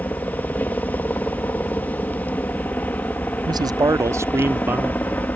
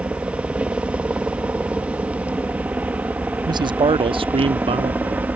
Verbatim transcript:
Missus Bartle screamed by.